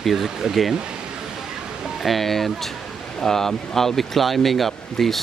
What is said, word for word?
music again, and um, I'll be climbing up these